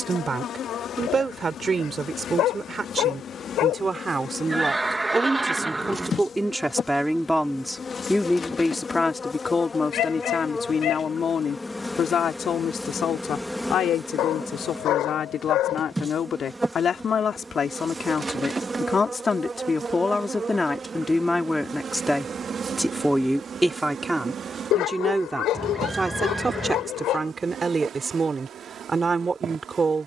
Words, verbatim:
and Bank, we both had dreams of its ultimate hatching into a house and lot, or into some comfortable interest-bearing bonds. You needn't be surprised to be called most any time between now and morning, for as I told Mister Salter, I ain't a-going to suffer as I did last night for nobody. I left my last place on account of it, and can't stand it to be up all hours of the night and do my work next day. Get it for you, if I can. And you know that, that I sent off cheques to Frank and Elliot this morning, and I'm what you'd call